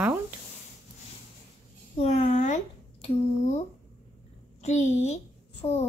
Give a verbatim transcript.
Count. One, two, three, four.